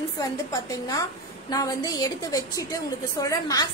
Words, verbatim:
வந்து பாத்தீங்கன்னா நான் வந்து எடுத்து வச்சுட்டு உங்களுக்கு சொல்றேன். மேக்ஸ்